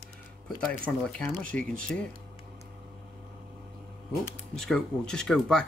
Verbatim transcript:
Put that in front of the camera so you can see it. Oh, let's go. We'll just go back